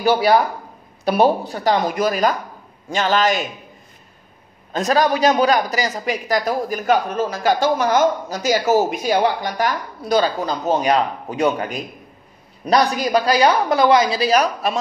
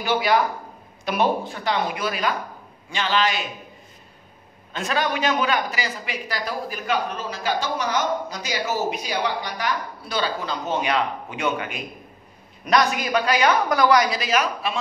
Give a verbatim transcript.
hidup ya temu serta mujur ialah nyalai. Ansara punya budak berteriak sampai kita tahu dilengkap dulu nak tahu mahau nanti aku bisi awak kelantang ndor aku nampung ya hujung kaki. Nah segi bakaya melawai jadi ya